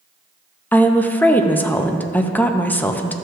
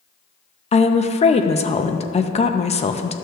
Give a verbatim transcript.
I am afraid, Miss Holland, I've got myself into